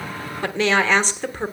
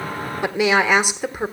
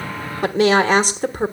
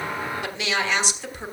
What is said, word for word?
But may I ask the purpose